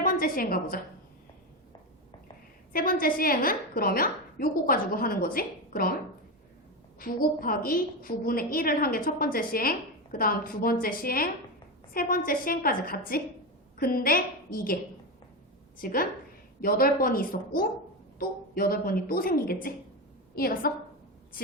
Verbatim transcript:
세 번째 시행 가보자. 세 번째 시행은 그러면 요거 가지고 하는 거지. 그럼 구 곱하기 구분의 일을 한 게 첫 번째 시행, 그 다음 두 번째 시행, 세 번째 시행까지 갔지? 근데 이게 지금 여덟 번이 있었고 또 여덟 번이 또 생기겠지? 이해갔어?